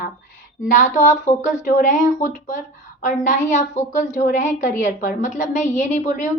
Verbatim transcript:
आप ना तो आप फोकस्ड हो रहे हैं खुद पर और ना ही आप फोकस्ड हो रहे हैं करियर पर। मतलब मैं ये नहीं बोल रही हूँ